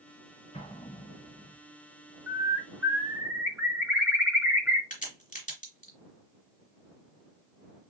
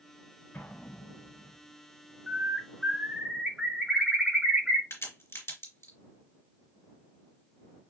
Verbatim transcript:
(no speech)